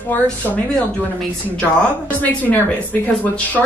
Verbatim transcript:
for, so maybe they'll do an amazing job. This makes me nervous because with short